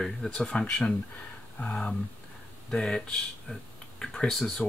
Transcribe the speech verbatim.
It's a function um, that uh, compresses or